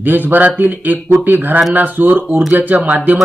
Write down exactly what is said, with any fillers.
देशभरातील एक कोटी घरांना सौर ऊर्जेच्या माध्यमातून